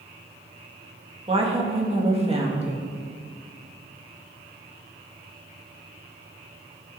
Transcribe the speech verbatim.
Why have you never found it?